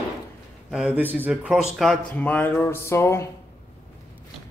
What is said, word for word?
Uh, this is a crosscut miter saw.